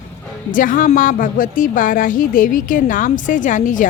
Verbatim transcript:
जहां मां भगवती बाराही देवी के नाम से जानी जा